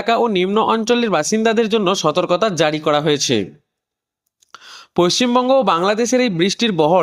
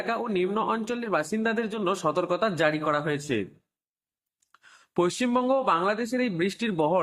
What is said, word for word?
এলাকা ও নিম্ন অঞ্চলের বাসিন্দাদের জন্য সতর্কতা জারি করা হয়েছে। পশ্চিমবঙ্গ ও বাংলাদেশের এই বৃষ্টির বহর